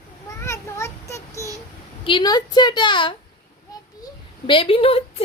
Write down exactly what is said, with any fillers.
কি নড়ছে এটা? বেবি নড়ছে।